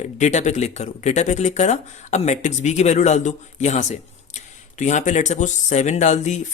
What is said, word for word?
Data पे click करो, data पे क्लिक करा, अब मैट्रिक्स बी की वैल्यू डाल दो यहाँ से। तो यहाँ पे लेट्स सपोज सेवन डाल दी,